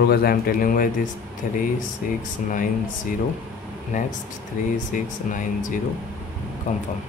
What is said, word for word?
Because I am telling why this three six nine zero. Next three six nine zero, confirm.